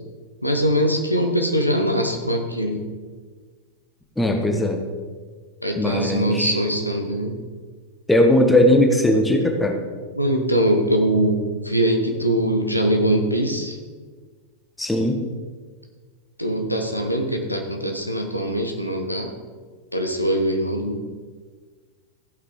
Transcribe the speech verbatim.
Mais ou menos que uma pessoa já nasce com aquilo. É, pois é. Aí tem as Mas maldições também. tem algum outro anime que você indica, cara? Então, eu vi aí que tu já leu One Piece. Sim. Tu tá sabendo o que é que tá acontecendo atualmente no mangá? Apareceu aí o irmão.